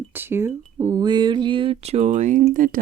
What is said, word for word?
to, will you join the